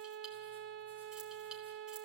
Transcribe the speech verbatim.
(no speech)